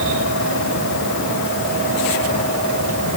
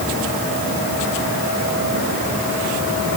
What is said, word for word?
(no speech)